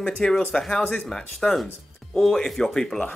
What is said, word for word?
materials for houses match stones. Or if your people are